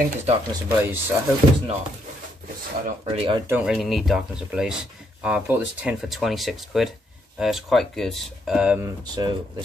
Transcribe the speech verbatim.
I think it's Darkness Ablaze. I hope it's not, because I don't really, I don't really need Darkness Ablaze. Uh, I bought this tin for twenty-six quid. Uh, it's quite good. Um, so this